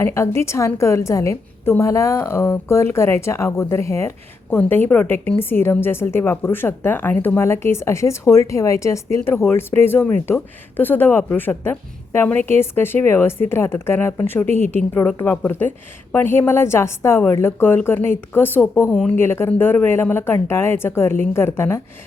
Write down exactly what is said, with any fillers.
आणि अगदी छान कर्ल झाले. तुम्हाला कर्ल करायच्या अगोदर हेअर कोणतंही प्रोटेक्टिंग सिरम जे असेल ते वापरू शकता आणि तुम्हाला केस असेच होल्ड ठेवायचे असतील तर होल्ड स्प्रे जो मिळतो तो सुद्धा वापरू शकता. त्यामुळे केस कसे व्यवस्थित राहतात, कारण आपण शेवटी हीटिंग प्रोडक्ट वापरतो आहे. पण हे मला जास्त आवडलं, कर्ल करणं इतकं सोपं होऊन गेलं, कारण दरवेळेला मला कंटाळा यायचा कर्लिंग करताना.